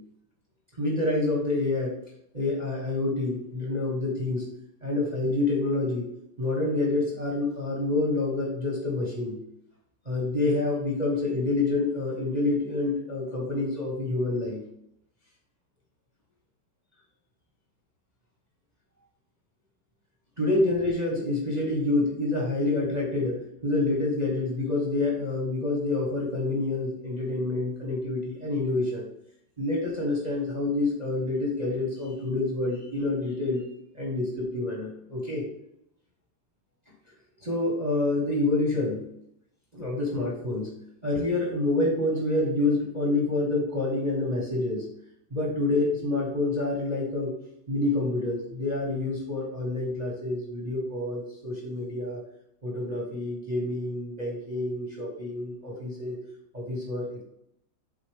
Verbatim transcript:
With the rise of the A I, A I, IoT, Internet of the Things, and five G technology, modern gadgets are, are no longer just a machine. Uh, they have become say, intelligent, uh, intelligent uh, companies of human life. Today's generations, especially youth, is a highly attracted to the latest gadgets because they uh, because they offer convenience, entertainment, connectivity, and innovation. Let us understand how these uh, latest gadgets of today's world in a detailed and descriptive manner. Okay, so uh, the evolution of the smartphones. Earlier, mobile phones were used only for the calling and the messages, but today smartphones are like a mini computers. They are used for online classes, video calls, social media, photography, gaming, banking, shopping, offices, office work,